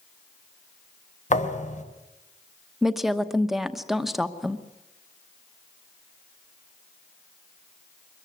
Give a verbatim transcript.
Mitya, let them dance. Don't stop them.